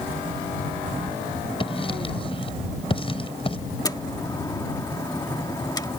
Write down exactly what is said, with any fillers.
(no speech)